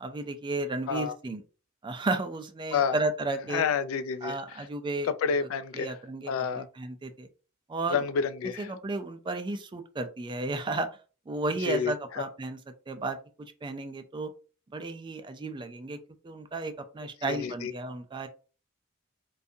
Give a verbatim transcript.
अभी देखिए रणवीर हाँ। सिंह उसने हाँ। तरह-तरह के हाँ, जी, जी, अ, जी। अजूबे कपड़े ब पहन के। कपड़े अतरंगे कपड़े हाँ। पहनते थे और रंग-बिरंगे। वैसे कपड़े उन पर ही सूट करती है या वही जी। ऐसा कपड़ा पहन सकते हैं, बाकी कुछ पहनेंगे तो बड़े ही अजीब लगेंगे क्योंकि उनका एक अपना जी, स्टाइल जी, बन जी। गया है उनका